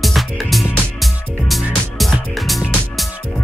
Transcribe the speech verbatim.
(no speech)